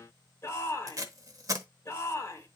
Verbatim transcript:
Die! Die!